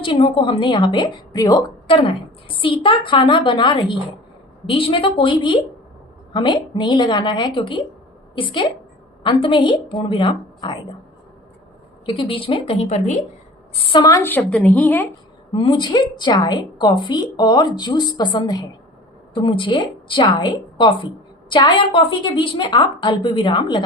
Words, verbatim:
चिन्हों को हमने यहाँ पे प्रयोग करना है। सीता खाना बना रही है, बीच में तो कोई भी हमें नहीं लगाना है क्योंकि इसके अंत में ही पूर्ण विराम आएगा, क्योंकि बीच में कहीं पर भी समान शब्द नहीं है। मुझे चाय, कॉफी और जूस पसंद है, तो मुझे चाय, कॉफी, चाय और कॉफी के बीच में आप अल्प विराम लगा